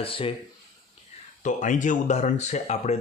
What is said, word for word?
છે। તો અહીં જે ઉદાહરણ છે આપણે